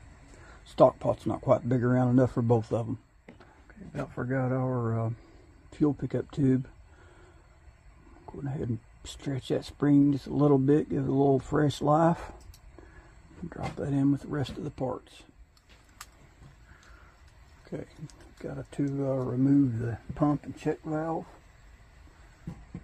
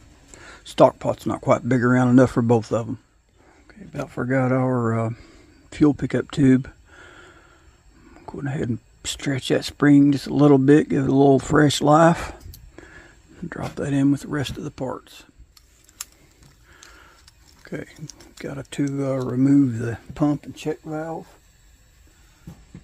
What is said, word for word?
stock pot's not quite big around enough for both of them. Okay, about forgot our uh, fuel pickup tube. I'm going ahead and stretch that spring just a little bit, give it a little fresh life, and drop that in with the rest of the parts. Okay, got to uh, remove the pump and check valve.